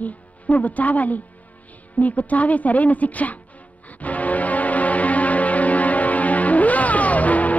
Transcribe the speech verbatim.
నువ్వు చావాలి. నీకు చావే సరైన శిక్ష.